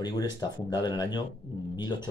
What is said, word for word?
Hollywood está fundado en el año mil ochocientos